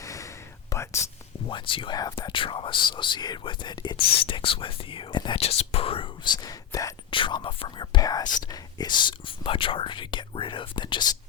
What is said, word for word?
But once you have that trauma associated with it, it sticks with you. And that just proves that trauma from your past is much harder to get rid of than just